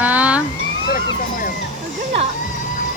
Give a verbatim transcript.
Ah.